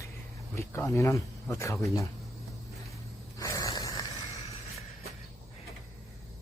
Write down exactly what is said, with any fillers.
우리 까미는 어떻게 하고 있냐.